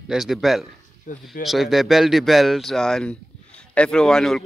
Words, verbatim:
That's the bell. That's the bell. So if they bell the bells and everyone will